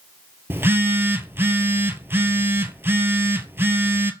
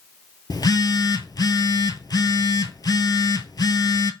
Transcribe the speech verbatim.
(no speech)